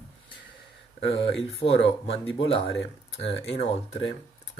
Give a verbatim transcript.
Uh, il foro mandibolare uh, è inoltre